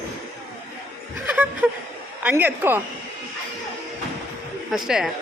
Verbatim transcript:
ಹಂಗೆ ಎತ್ಕೋ ಅಷ್ಟೇ.